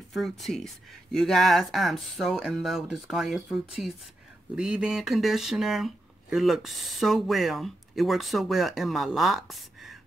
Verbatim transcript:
Fructis. You guys, I'm so in love with this Garnier Fructis leave-in conditioner. It looks so well. It works so well in my locks.